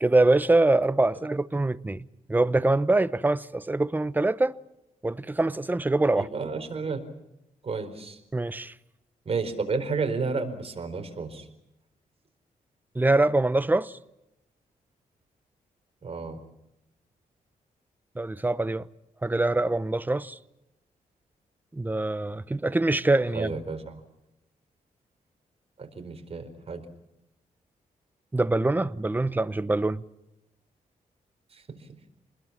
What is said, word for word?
كده يا باشا اربع اسئله جاوبت منهم اتنين، جاوب ده كمان بقى يبقى خمس اسئله جاوبت منهم ثلاثه، واديك الخمس اسئله مش هجاوب ولا واحده. يبقى شغال كويس. ماشي. ماشي، طب ايه الحاجة اللي ليها رقبة بس ما عندهاش راس؟ ليها رقبه وما عندهاش راس؟ اه. لا دي صعبه دي بقى. حاجه ليها رقبه وما عندهاش راس، ده اكيد اكيد مش كائن ايوه يعني. كده صح. اكيد مش كائن حاجة. ده بالونه، بالونه لا مش البالونه.